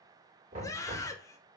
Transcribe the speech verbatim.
(no speech)